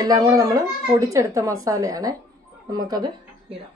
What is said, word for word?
എല്ലാം കൂടെ നമ്മൾ പൊടിച്ചെടുത്ത മസാലയാണ്, നമുക്കത് ഇടാം.